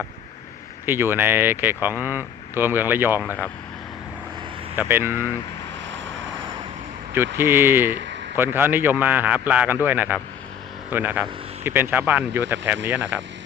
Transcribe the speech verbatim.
ที่อยู่ในเขตของตัวเมืองระยองนะครับจะเป็นจุดที่คนเขานิยมมาหาปลากันด้วยนะครับนู่นนะครับที่เป็นชาวบ้านอยู่แถบๆนี้นะครับ